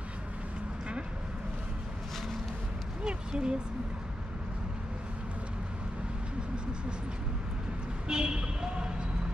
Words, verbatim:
Интересно.